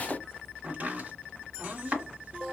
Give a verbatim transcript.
(no speech)